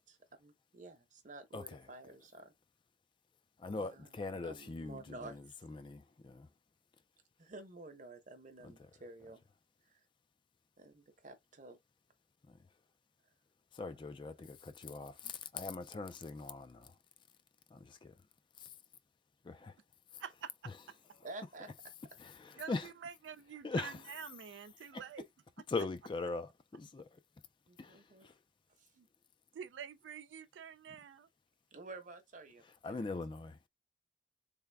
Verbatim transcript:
Um, yeah, it's not where okay. the fires are. I know Canada's huge. And there's so many, yeah. More north. I'm in Ontario. Ontario. Gotcha. And the capital. Nice. Sorry, Jojo. I think I cut you off. I have my turn signal on now. I'm just kidding. Go ahead. Don't you make no U-turn now, man. Too late. Totally cut her off. I'm sorry. Too late for a U-turn now. Whereabouts are you? I'm in Illinois.